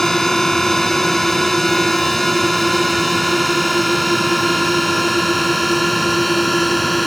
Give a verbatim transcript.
(no speech)